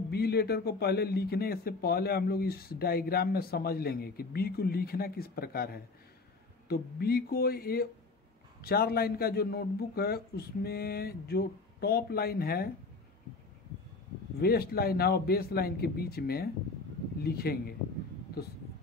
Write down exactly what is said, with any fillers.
B letter को पहले लिखने से पहले हम लोग इस डायग्राम में समझ लेंगे कि बी को लिखना किस प्रकार है। तो बी को ये चार लाइन का जो नोटबुक है उसमें जो टॉप लाइन है, वेस्ट लाइन है और बेस लाइन के बीच में लिखेंगे। तो